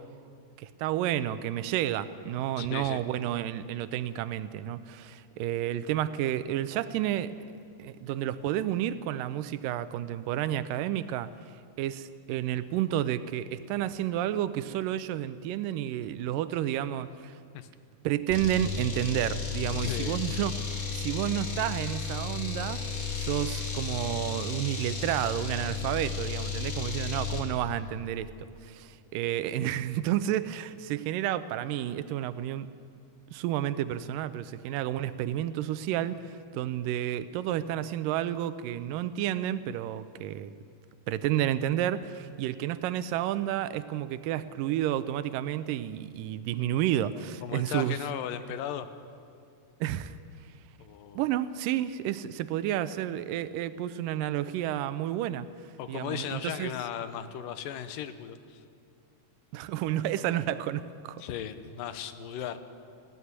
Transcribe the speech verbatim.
que está bueno, que me llega, no, sí, no sí. bueno en, en lo técnicamente, ¿no? Eh, el tema es que el jazz tiene, donde los podés unir con la música contemporánea académica, es en el punto de que están haciendo algo que solo ellos entienden y los otros, digamos, pretenden entender, digamos, sí. y si vos no, si vos no estás en esa onda, sos como un iletrado, un analfabeto, digamos, ¿entendés? Como diciendo, no, ¿cómo no vas a entender esto? Eh, entonces se genera, para mí, esto es una opinión sumamente personal, pero se genera como un experimento social donde todos están haciendo algo que no entienden, pero que pretenden entender, y el que no está en esa onda es como que queda excluido automáticamente y, y disminuido. ¿Como el traje sus... nuevo del pelado? Bueno, sí, es, se podría hacer, eh, eh, puso una analogía muy buena. O como digamos. Dicen los Entonces... yankees, una masturbación en círculos. Uno, esa no la conozco. Sí, más vulgar.